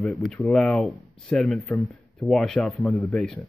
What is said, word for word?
which would allow sediment from to wash out from under the basement.